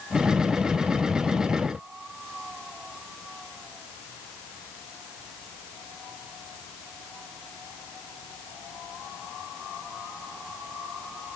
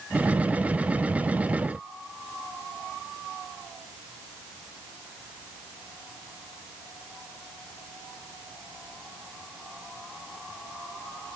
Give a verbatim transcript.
(no speech)